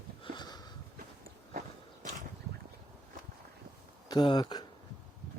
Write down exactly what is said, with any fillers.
Так.